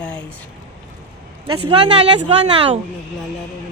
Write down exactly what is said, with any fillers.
Guys. Let's go na, let's go now.